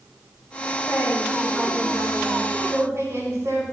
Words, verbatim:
Thanks, Ate Hannah. So they can serve